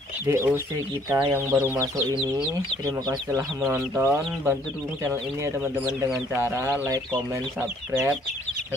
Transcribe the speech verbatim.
D O C kita yang baru masuk ini. Terima kasih telah menonton. Bantu dukung channel ini ya teman-teman dengan cara like, comment, subscribe.